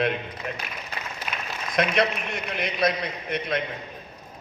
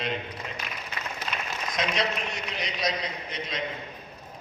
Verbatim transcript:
Very good, thank you. संख्या एक line में एक लाइन में